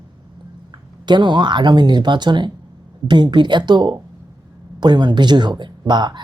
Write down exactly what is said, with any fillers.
কেন আগামী নির্বাচনে বিএনপির এত পরিমাণ বিজয় হবে বা